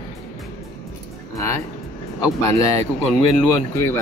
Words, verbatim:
Đấy, ốc bản lề cũng còn nguyên luôn quý vị.